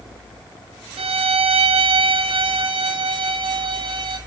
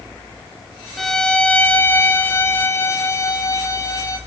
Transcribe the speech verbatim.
(no speech)